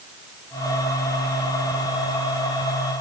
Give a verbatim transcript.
(no speech)